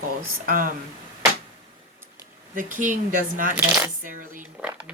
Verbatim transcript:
Um, the king does not necessarily